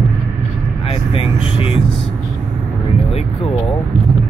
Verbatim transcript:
I think she's really cool.